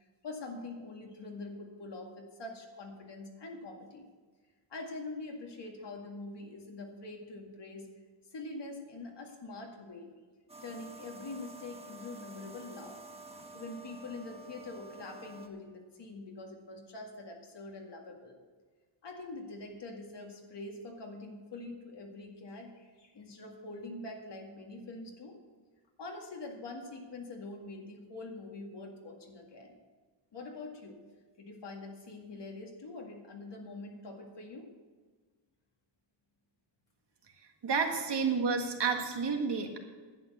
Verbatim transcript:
was something only Dhurandhar could pull off with such confidence and comedy. I genuinely appreciate how the movie isn't afraid to embrace silliness in a smart way, turning every mistake into a memorable laugh. When people in the theater were clapping during that scene because it was just that absurd and lovable. I think the director deserves praise for committing fully to every gag instead of holding back like many films do. Honestly, that one sequence alone made the whole movie worth watching again. What about you? Did you find that scene hilarious too, or did another moment top it for you? That scene was absolutely